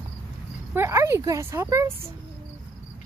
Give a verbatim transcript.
Where are you, grasshoppers?